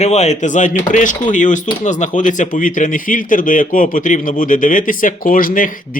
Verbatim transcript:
Відкриваєте задню кришку, і ось тут у нас знаходиться повітряний фільтр, до якого потрібно буде дивитися кожних дві